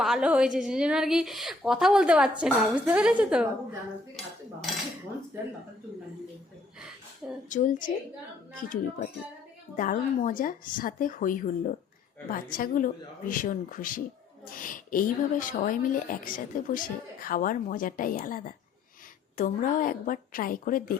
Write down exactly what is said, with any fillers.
ভালো হয়েছে, সেজন্য আর কি কথা বলতে পারছে না, বুঝতে পেরেছো তো। চলছে খিচুড়ি পার্টি, দারুণ মজা, সাথে হই হুল্লোড়, বাচ্চাগুলো ভীষণ খুশি। এইভাবে সবাই মিলে একসাথে বসে খাওয়ার মজাটাই আলাদা। তোমরাও একবার ট্রাই করে দেখ।